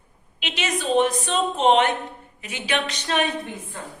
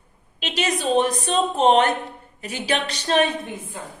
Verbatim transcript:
It is also called reductional division.